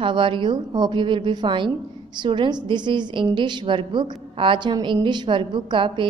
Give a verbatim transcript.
How are you? Hope you will be fine. Students, this is English workbook. आज हम English workbook का page